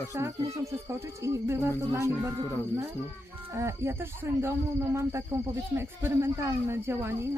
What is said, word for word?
Tak, muszą przeskoczyć i bywa to dla nich bardzo trudne. Ja też w swoim domu no, mam taką, powiedzmy, eksperymentalne działanie.